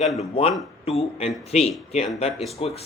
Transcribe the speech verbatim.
one two and three के अंदर इसको एक